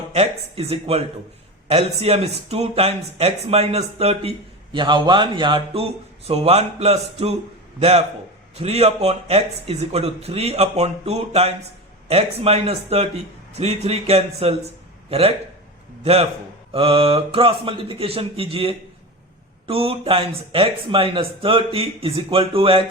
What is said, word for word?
x is equal to L C M is two times x minus thirty. Yahan one, yahan two. So one plus two. Therefore, three upon x is equal to three upon two times x minus thirty. three, three cancels. Correct? Therefore, uh, cross multiplication कीजिए. two times x minus thirty is equal to x.